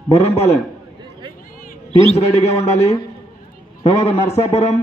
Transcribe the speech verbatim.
Borrampalem teams రెడీగా ఉండాలి. తర్వాత నర్సాపురం